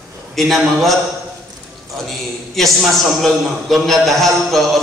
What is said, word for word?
बिना मगर अनि यसमा संलग्न गंगा दाहाल र